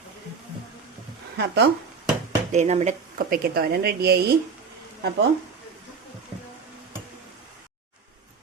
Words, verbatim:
അപ്പോൾ ദേ നമ്മുടെ കപ്പയ്ക്ക തോരൻ റെഡിയായി. അപ്പോൾ